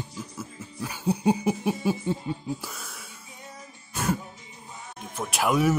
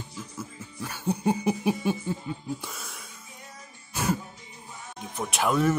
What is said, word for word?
For telling me